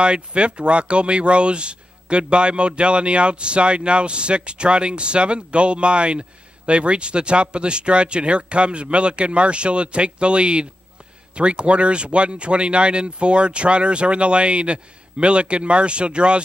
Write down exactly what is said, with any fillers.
Fifth, Rocco Me Rose. Goodbye Modell on the outside now. Six, trotting seventh, Gold Mine. They've reached the top of the stretch, and here comes Milliken Marshall to take the lead. Three quarters, one twenty-nine and four. Trotters are in the lane. Milliken Marshall draws